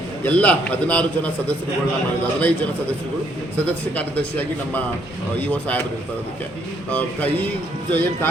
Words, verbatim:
ಎಲ್ಲ ಹದಿನಾರು ಜನ ಸದಸ್ಯರುಗಳನ್ನ ಮಾಡಿದ ಹದಿನೈದು ಜನ ಸದಸ್ಯರುಗಳು ಸದಸ್ಯ ಕಾರ್ಯದರ್ಶಿಯಾಗಿ ನಮ್ಮ ಇ ಒ ಸಾಹೇಬರು ಇರ್ತಾರೆ. ಅದಕ್ಕೆ ಈ ಏನು